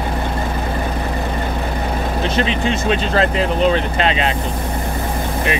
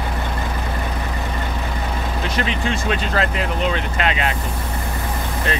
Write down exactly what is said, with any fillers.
There should be two switches right there to lower the tag axles. There you go.